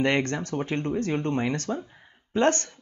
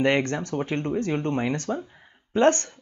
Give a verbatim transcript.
the exam. So what you'll do is you'll do minus one plus